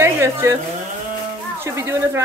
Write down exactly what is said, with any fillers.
Hey, Grace, should be doing this right.